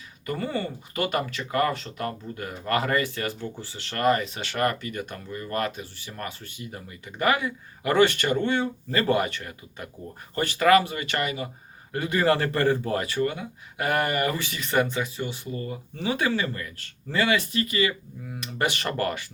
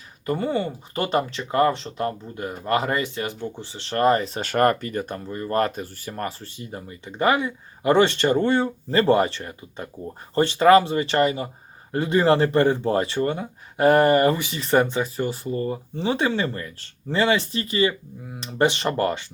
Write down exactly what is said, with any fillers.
Тому хто там чекав, що там буде агресія з боку США, і США піде там воювати з усіма сусідами і так далі, розчарую, не бачу я тут такого. Хоч Трамп, звичайно, людина непередбачувана е, в усіх сенсах цього слова, ну тим не менш, не настільки м, безшабашна.